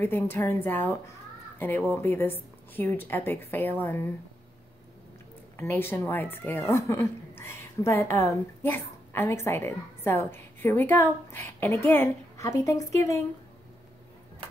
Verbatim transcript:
everything turns out and it won't be this huge epic fail on a nationwide scale. But um, yes, I'm excited. So here we go. And again, happy Thanksgiving.